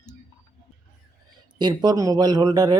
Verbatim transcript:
এরপর মোবাইল হোল্ডারের